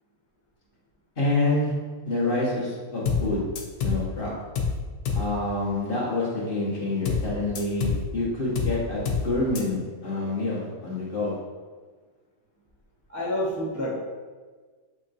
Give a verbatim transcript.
And the rises of food, you know, trucks. Um, that was the game changer. Suddenly, you could get a gourmet uh, meal on the go. I love food truck.